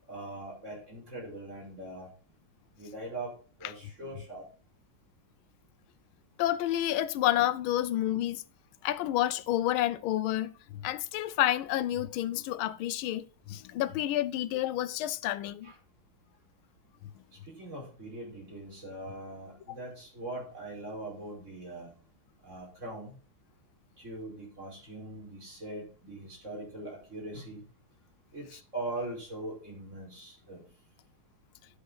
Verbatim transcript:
uh, were incredible, and uh, the dialogue was so sharp. Totally, it's one of those movies I could watch over and over and still find a new things to appreciate. The period detail was just stunning. Speaking of period details, uh, that's what I love about the uh, uh, Crown. To the costume, the set, the historical accuracy. It's all so immersive.